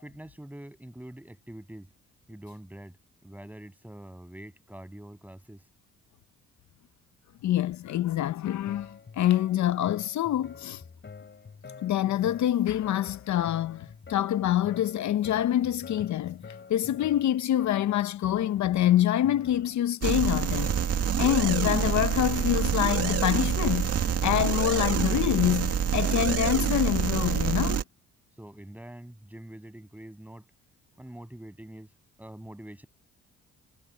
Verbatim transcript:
Fitness should uh, include activities you don't dread, whether it's a weight, cardio, or classes. Yes, exactly. And uh, also, the another thing we must uh, talk about is the enjoyment is key there. Discipline keeps you very much going, but the enjoyment keeps you staying out there. And when the workout feels like the punishment and more like the release, attendance will improve, you know? So in the end, gym visit increase not when motivating is uh, motivation.